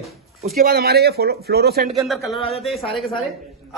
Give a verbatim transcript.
उसके बाद हमारे ये फ्लोरोसेंट के अंदर कलर आ जाते हैं सारे के सारे।